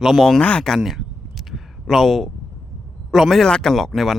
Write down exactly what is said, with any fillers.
เรามองหน้ากันเนี่ยเราเราไม่ได้รักกันหรอกในวัน